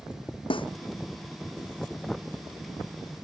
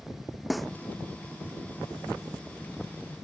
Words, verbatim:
(no speech)